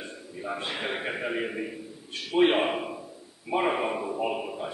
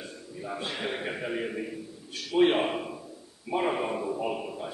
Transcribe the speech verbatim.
Világos kereketeli élni, és olyan maradandó alkotás